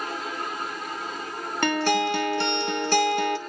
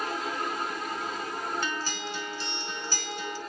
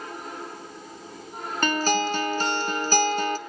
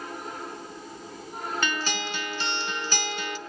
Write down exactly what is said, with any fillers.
(no speech)